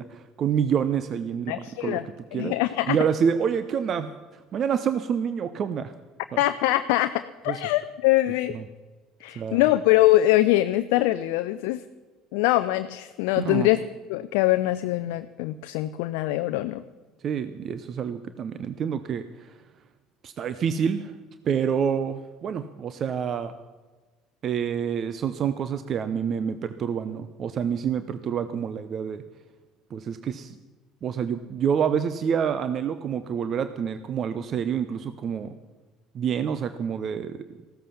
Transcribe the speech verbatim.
con millones ahí en el banco, lo que tú quieras. Y ahora sí de, oye, ¿qué onda? Mañana hacemos un niño, ¿qué onda? Eso, sí. O sea, no, pero oye, en esta realidad eso es... No, manches, no, no. Tendrías que haber nacido en, una, pues, en cuna de oro, ¿no? Sí, y eso es algo que también entiendo que pues, está difícil, pero bueno, o sea, eh, son, son cosas que a mí me, me perturban, ¿no? O sea, a mí sí me perturba como la idea de, pues es que... O sea, yo, yo a veces sí anhelo como que volver a tener como algo serio, incluso como bien, o sea, como de,